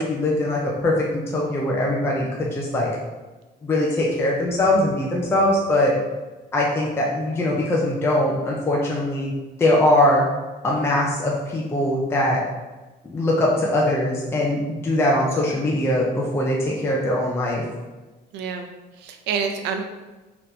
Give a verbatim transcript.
we lived in like a perfect utopia where everybody could just like really take care of themselves and be themselves. But I think that, you know, because we don't, unfortunately, there are a mass of people that look up to others and do that on social media before they take care of their own life. Yeah. And it's I'm